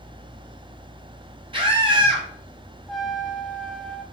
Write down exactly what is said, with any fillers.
(no speech)